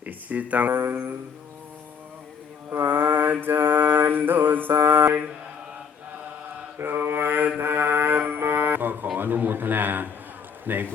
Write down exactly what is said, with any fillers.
อิสิตังวาจันตุสังภะวะธัมมังก็ขออนุโมทนาใน